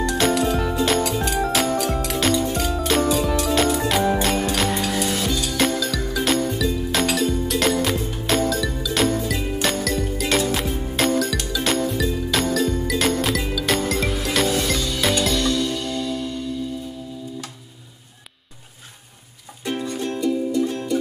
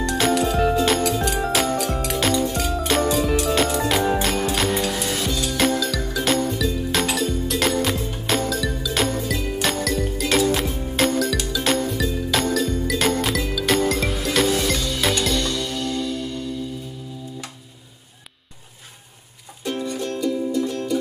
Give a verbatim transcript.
(no speech)